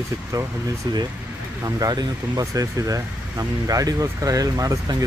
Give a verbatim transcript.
ಸಿಕ್ತು ಮಿಲ್ಸಿದ್ವಿ. ನಮ್ಮ ಗಾಡಿನೂ ತುಂಬ ಸೇಫ್ ಇದೆ. ನಮ್ಮ ಗಾಡಿಗೋಸ್ಕರ ಹೇಳಿ ಮಾಡಿಸ್ದಂಗೆ